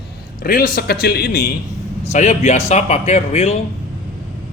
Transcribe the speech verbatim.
Reel sekecil ini saya biasa pakai reel